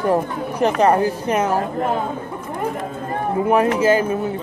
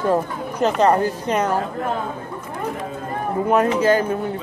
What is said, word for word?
So check out his channel. The one he gave me when he